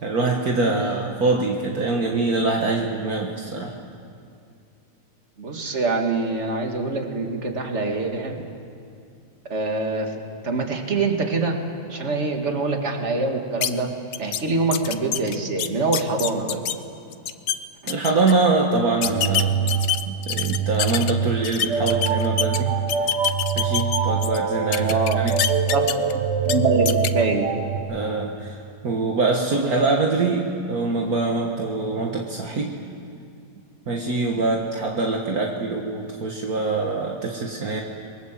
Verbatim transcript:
الواحد كده فاضي، كده أيام جميلة الواحد عايش بدماغه الصراحة. بص يعني انا عايز اقول لك ان دي كانت احلى ايام. آه طب ما تحكي لي انت كده، عشان انا ايه قالوا اقول لك احلى ايام والكلام ده. احكي لي يومك كان بيبدا ازاي من اول حضانه بقى. الحضانة طبعا. أنت مامتك طول الليل بتحاول تنامك بدري، ماشي، تقعد بقى تزن عليك اه عليك. طب بقى الحكايه دي. آه. وبقى الصبح بقى بدري، أمك بقى مامتك مامتك تصحيك، ماشي، وبقى تحضر لك الأكل وتخش بقى تغسل سنانك.